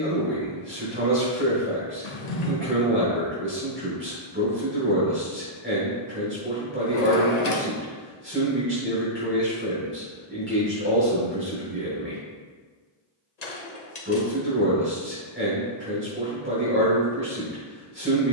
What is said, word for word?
In Sir Thomas Fairfax and Colonel Lambert with some troops broke through the Royalists and, transported by the Army pursuit, soon reached their victorious friends, engaged also in pursuit of the enemy. Broke through the Royalists and, transported by the Army pursuit, soon